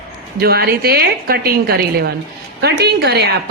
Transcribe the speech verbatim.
જો આ રીતે કટિંગ કરી લેવાનું. કટિંગ કર્યા